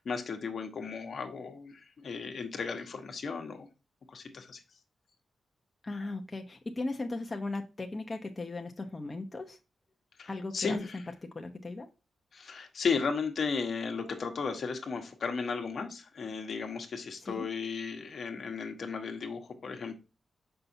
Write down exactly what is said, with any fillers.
más creativo en cómo hago, eh, entrega de información o o cositas así. Ah, okey. ¿Y tienes entonces alguna técnica que te ayude en estos momentos? ¿Algo que Sí. haces en particular que te ayuda? Sí, realmente lo que trato de hacer es como enfocarme en algo más, eh, digamos que si Sí. estoy en en el tema del dibujo, por ejemplo